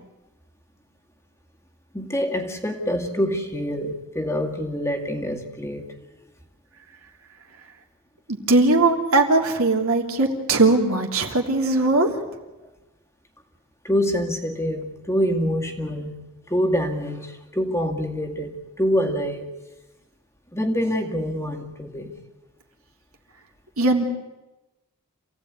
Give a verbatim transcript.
They expect us to heal without letting us bleed. Do you ever feel like you're too much for this world? Too sensitive, too emotional, too damaged, too complicated, too alive. When when I don't want to be. You're